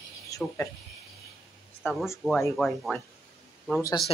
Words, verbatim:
Súper. Estamos guay, guay, guay. Vamos a seguir.